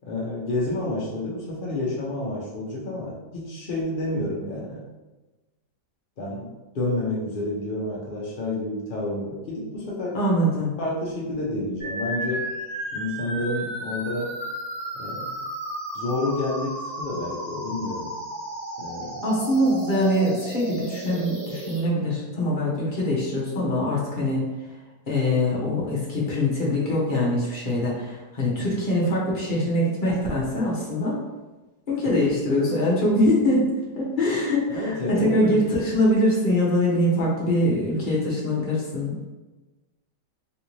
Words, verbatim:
Eee, gezme amaçlıydı. Bu sefer yaşama amaçlı olacak ama hiç şey demiyorum yani. Ben dönmemek üzere gidiyorum arkadaşlar gibi bir tavrım yok. Gidip bu sefer Anladım. farklı şekilde deneyeceğim. Bence insanların orada eee, zor geldiği kısmı da belki o, bilmiyorum. Eee Aslında z yani, şey gibi düşünebil düşünülebilir. Tamam, evet, ülke değiştiriyorsun ama artık, hani, eee, o eski primitiflik yok yani hiçbir şeyde. Hani, Türkiye'nin farklı bir şehrine gitmektense aslında ülke değiştiriyorsun, yani çok iyi. Evet ya, Hani, tekrar geri olabilir. taşınabilirsin ya da ne bileyim farklı bir ülkeye taşınabilirsin.